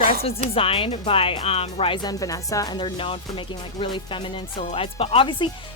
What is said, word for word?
dress was designed by um, Riza and Vanessa, and they're known for making like really feminine silhouettes, but obviously